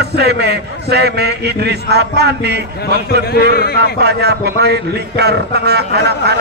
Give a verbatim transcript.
Seme, Seme Idris Apandi membentur nampaknya pemain lingkar tengah anak-anak